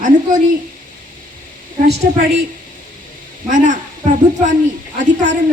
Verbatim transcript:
అనుకొని కష్టపడి మన ప్రభుత్వాన్ని అధికారంలో